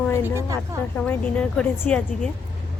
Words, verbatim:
হয় না, আটটার সময় ডিনার করেছি আজকে।